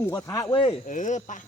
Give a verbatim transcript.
หมูกระทะเว้ยเออปะ